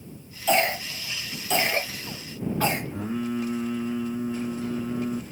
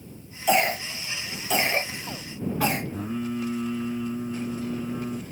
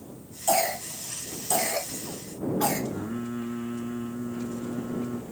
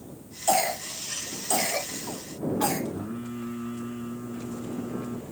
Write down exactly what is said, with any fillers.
(no speech)